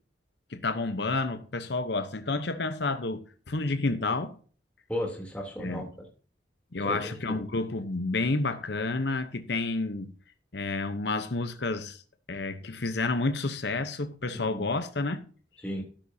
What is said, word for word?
que tá bombando, o pessoal gosta. Então eu tinha pensado Fundo de Quintal. Pô, sensacional, cara. Eu Foi acho que é um muito- grupo bem bacana, que tem é, umas músicas é, que fizeram muito sucesso, o pessoal gosta, né? Sim.